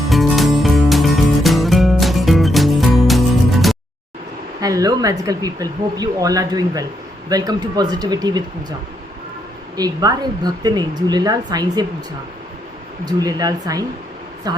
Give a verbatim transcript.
Hello magical people, hope you all are doing well. Welcome to Positivity with Pooja. एक बार एक भक्त ने झूलेलाल साईं से पूछा, झूलेलाल साईं